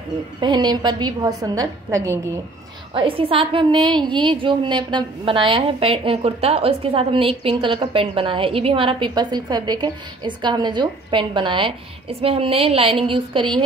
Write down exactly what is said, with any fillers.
पहनने पर भी बहुत सुंदर लगेंगे। और इसके साथ में हमने ये जो हमने अपना बनाया है कुर्ता, और इसके साथ हमने एक पिंक कलर का पैंट बनाया है। ये भी हमारा पेपर सिल्क फैब्रिक है, इसका हमने जो पैंट बनाया है, इसमें हमने लाइनिंग यूज़ करी है।